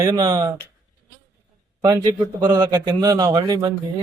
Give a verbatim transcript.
ಇದನ್ನ ಪಂಚಿ ಬಿಟ್ಟು ಬರೋದಕ್ಕತ್ತಿಂದ ನಾವು ಹಳ್ಳಿ ಮಂದಿ